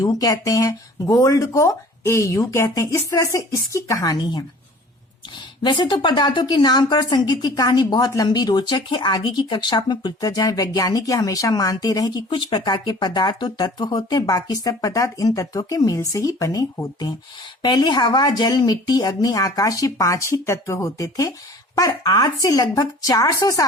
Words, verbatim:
You कहते हैं, gold को ए यू कहते हैं। इस तरह से इसकी कहानी है। वैसे तो पदार्थों के नामकरण संगीत की कहानी बहुत लंबी रोचक है। आगे की कक्षा में पूछता जाए। वैज्ञानिक ये हमेशा मानते रहे कि कुछ प्रकार के पदार्थ तो तत्व होते हैं, बाकी सब पदार्थ इन तत्वों के मेल से ही बने होते हैं। पहले हवा, जल, मिट्टी, अग्नि, आकाश ये पांच ही तत्व होते थे, पर आज से लगभग चार सौ साल